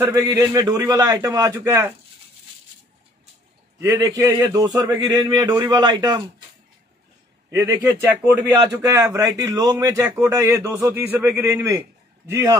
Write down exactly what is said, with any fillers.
रुपए की रेंज में डोरी वाला आइटम आ चुका है। ये देखिए ये दो सौ रुपए की रेंज में है डोरी वाला आइटम। ये देखिए चेक कोट भी आ चुका है, वैरायटी लॉन्ग में चेक कोट है, ये दो सौ तीस रुपए की रेंज में। जी हाँ।